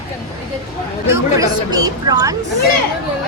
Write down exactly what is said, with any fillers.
The crispy prawns.